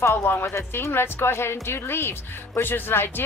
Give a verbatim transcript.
follow along with the theme, let's go ahead and do leaves, which is an idea